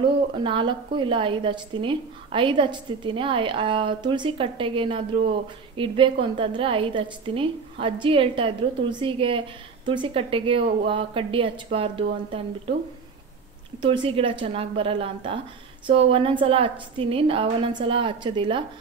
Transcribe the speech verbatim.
ನಾಲ್ಕು ಇಲ್ಲ ಐದು ಹಚ್ತೀನಿ. ಐದು ಹಚ್ತಿದ್ದೀನಿ. ತುಳಸಿ ಕಟ್ಟೆಗೆ ಏನಾದರೂ ಇಡಬೇಕು ಅಂತಂದರೆ ಐದು ಹಚ್ತೀನಿ. ಅಜ್ಜಿ ಹೇಳ್ತಾ ಇದ್ರು ತುಳಸಿಗೆ ತುಳಸಿ ಕಟ್ಟೆಗೆ ಕಡ್ಡಿ ಹಚ್ಚಬಾರ್ದು ಅಂತ ಅಂದ್ಬಿಟ್ಟು, ತುಳಸಿ ಗಿಡ ಚೆನ್ನಾಗಿ ಬರಲ್ಲ ಅಂತ. ಸೊ ಒಂದೊಂದ್ಸಲ ಹಚ್ತೀನಿ, ಒಂದೊಂದ್ಸಲ ಹಚ್ಚೋದಿಲ್ಲ.